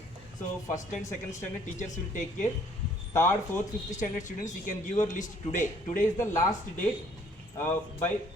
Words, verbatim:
So first and second standard teachers will take care. Third, fourth, fifth standard students, you can give your list today. Today is the last date. Uh, by